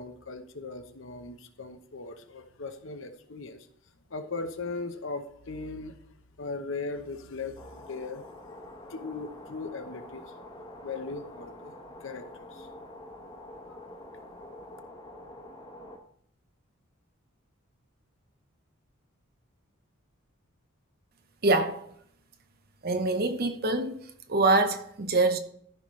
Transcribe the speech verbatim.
around cultural norms, comforts, or personal experience. A person's often a rare reflect their true, true abilities, value, or the characters. Yeah, when many people was judged